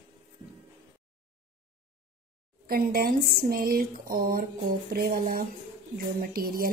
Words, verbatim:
condense milk और कोपरे वाला जो मटेरियल